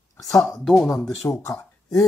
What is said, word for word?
さあ、どうなんでしょうか。